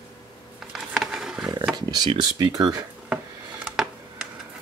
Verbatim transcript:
There, can you see the speaker?